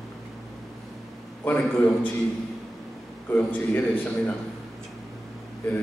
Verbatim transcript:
我的高雄市，高雄市迄个什么人？